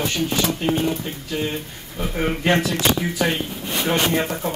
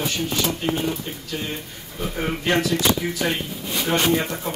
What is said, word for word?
osiemdziesiątej minuty, gdzie więcej przy piłce i groźniej atakował.